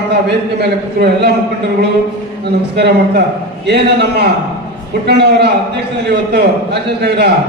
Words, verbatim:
ವೇದಿಕೆ ಮೇಲೆ ಕೂತಿರುವ ಎಲ್ಲ ಮುಖಂಡರುಗಳು ನಮಸ್ಕಾರ ಮಾಡ್ತಾ, ಏನು ನಮ್ಮ ಪುಟ್ಟಣ್ಣವರ ಅಧ್ಯಕ್ಷತೆಯಲ್ಲಿ ಇವತ್ತು ರಾಜೇಶ್ ನಗರ